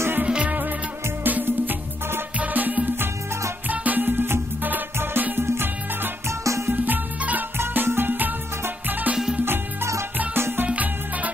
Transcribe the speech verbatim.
(no speech)